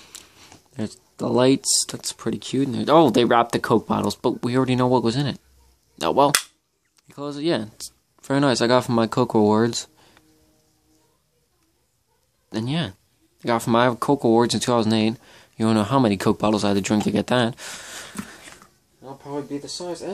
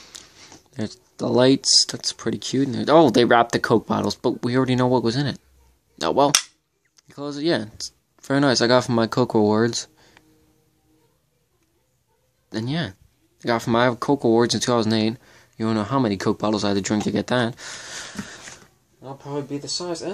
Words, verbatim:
There's the lights. That's pretty cute. And oh, they wrapped the Coke bottles, but we already know what was in it. Oh, well. Close it. Yeah, it's very nice. I got from my Coke Rewards. And yeah, I got from my Coke Rewards in two thousand eight. You don't know how many Coke bottles I had to drink to get that. I'll probably be the size.